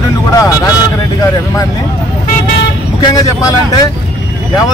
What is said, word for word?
కూడా రాజశేఖర రెడ్డి గారి అభిమాని. ముఖ్యంగా చెప్పాలంటే